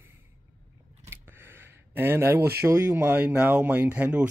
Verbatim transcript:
And I will show you my now my Nintendo